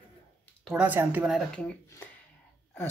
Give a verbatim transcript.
थोड़ा शांति बनाए रखेंगे।